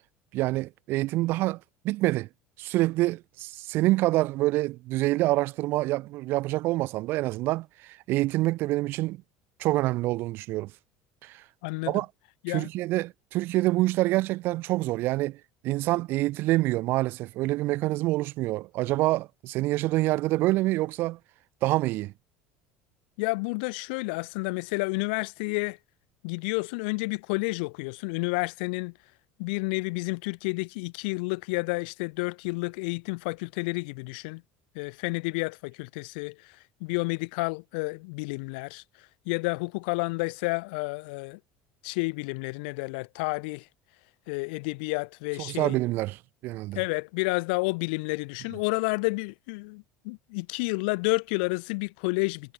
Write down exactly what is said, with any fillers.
Yani eğitim daha bitmedi. Sürekli senin kadar böyle düzeyli araştırma yap- yapacak olmasam da en azından eğitilmek de benim için çok önemli olduğunu düşünüyorum. Anladım. Ama Ya Türkiye'de Türkiye'de bu işler gerçekten çok zor. Yani insan eğitilemiyor maalesef. Öyle bir mekanizma oluşmuyor. Acaba senin yaşadığın yerde de böyle mi yoksa daha mı iyi? Ya burada şöyle aslında mesela üniversiteye gidiyorsun önce bir kolej okuyorsun. Üniversitenin bir nevi bizim Türkiye'deki iki yıllık ya da işte dört yıllık eğitim fakülteleri gibi düşün. E, Fen Edebiyat Fakültesi, biyomedikal e, bilimler ya da hukuk alandaysa e, e, şey bilimleri ne derler tarih, e, edebiyat ve Sosyal şey. bilimler genelde. Evet, biraz daha o bilimleri düşün. Oralarda bir iki yılla dört yıl arası bir kolej